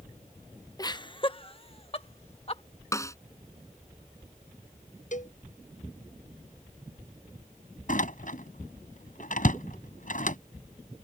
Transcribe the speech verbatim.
(no speech)